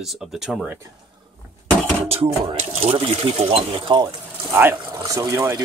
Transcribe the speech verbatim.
of the turmeric. The turmeric, whatever you people want me to call it. I don't know. So you know what I do?